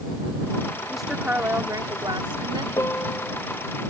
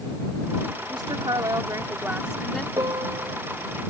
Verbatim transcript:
Mister Carlyle drank a glass, and meant it.